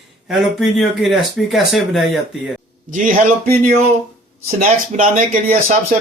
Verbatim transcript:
हैलोपिनियो की रेसिपी कैसे बनाई जाती है। जी हैलोपिनियो स्नैक्स बनाने के लिए सबसे